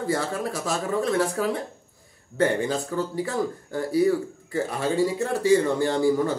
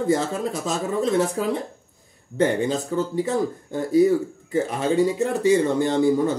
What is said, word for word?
ව්‍යාකරණ කතා කරනවා කියලා වෙනස් කරන්න බෑ. වෙනස් කරොත් නිකන් ඒ අහගෙන ඉන්න කෙනාට තේරෙනවා මෙයා මේ මොනවද